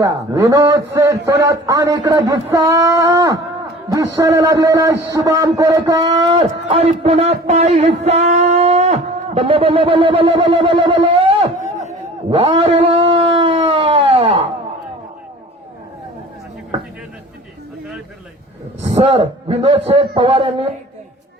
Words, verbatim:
विनोद शेठ पुण्यात आणि इकडे भिस्सा दिशाला लागलेला शुभम कोरेकर आणि पुन्हा पायी हिस्सा बल्ले बल्ले बल्ले बल्ले बल्ले बल्ले बल्ले वा रे वा सर विनोद शेठ पवार यांनी